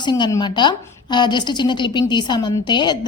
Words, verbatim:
అనమాట. జస్ట్ చిన్న క్లిప్పింగ్ తీసామంతే.